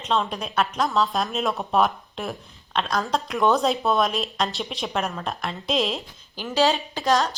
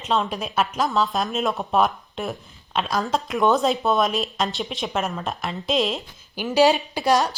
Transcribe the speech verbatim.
ఎట్లా ఉంటుంది, అట్లా మా ఫ్యామిలీలో ఒక పార్ట్ అంత క్లోజ్ అయిపోవాలి అని చెప్పి చెప్పాడనమాట. అంటే ఇండైరెక్ట్గా